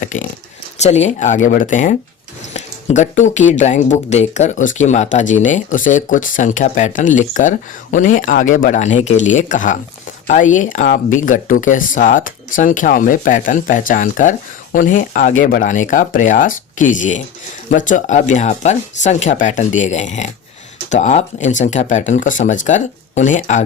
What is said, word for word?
सकेंगे। चलिए आगे बढ़ते हैं। गट्टू की ड्राइंग बुक देखकर उसकी माताजी ने उसे कुछ संख्या पैटर्न लिखकर उन्हें आगे बढ़ाने के लिए कहा। आइए आप भी गट्टू के साथ संख्याओं में पैटर्न पहचान कर उन्हें आगे बढ़ाने का प्रयास कीजिए। बच्चों अब यहाँ पर संख्या पैटर्न दिए गए हैं, तो आप इन संख्या पैटर्न को समझकर उन्हें आगे